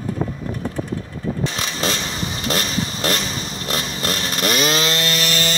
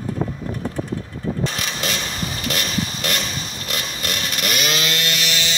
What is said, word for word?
(no speech)